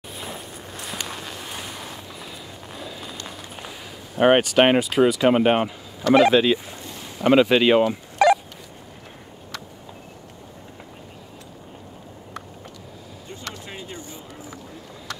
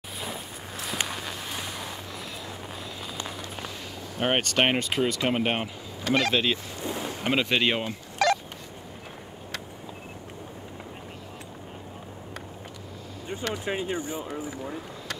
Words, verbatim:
All right, Steiner's crew is coming down. I'm gonna video. I'm gonna video them. Is there someone training here real early morning?